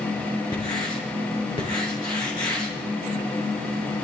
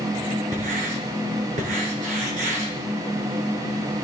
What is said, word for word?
(no speech)